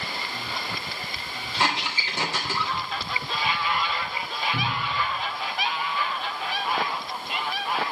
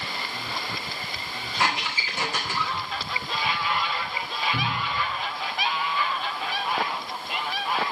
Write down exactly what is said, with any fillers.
(no speech)